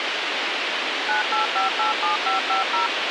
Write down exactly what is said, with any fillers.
(no speech)